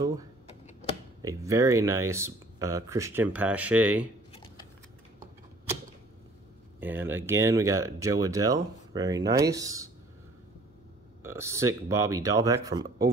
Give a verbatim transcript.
A very nice uh, Christian Pache. And again, we got Joe Adell, very nice. A sick Bobby Dahlbeck from over.